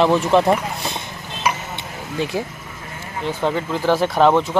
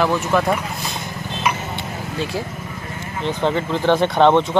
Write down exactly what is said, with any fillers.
खराब हो चुका था। देखिए रेस पैकेट पूरी तरह से ख़राब हो चुका।